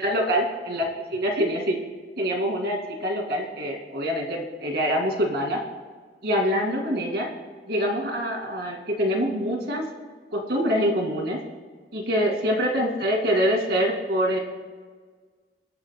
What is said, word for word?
local, en la oficina tenía, sí, teníamos una chica local, que obviamente ella era musulmana, y hablando con ella llegamos a, a que tenemos muchas costumbres en comunes y que siempre pensé que debe ser por